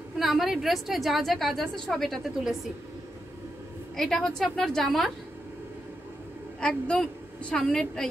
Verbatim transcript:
মানে আমার এই ড্রেসটা যা যা কাজ আছে সব এটাতে তুলেছি। এটা হচ্ছে আপনার জামার একদম সামনের